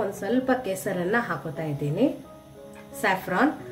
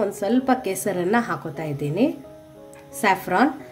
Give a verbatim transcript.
ಒಂದು ಸ್ವಲ್ಪ ಕೇಸರನ್ನ ಹಾಕೋತಾ ಇದ್ದೀನಿ, ಸ್ಯಾಫ್ರಾನ್.